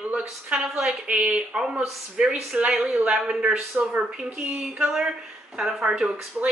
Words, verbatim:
It looks kind of like a almost very slightly lavender silver pinky color. Kind of hard to explain.